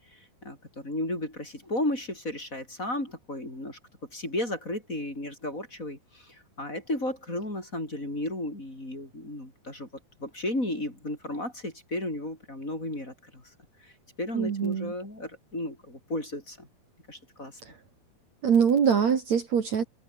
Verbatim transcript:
э, который не любит просить помощи, все решает сам, такой немножко такой в себе закрытый, неразговорчивый. А это его открыло на самом деле миру, и ну, даже вот в общении и в информации теперь у него прям новый мир открылся. Теперь он этим уже Мгм. р- ну, как бы пользуется. Мне кажется, это классно. Ну да, здесь получается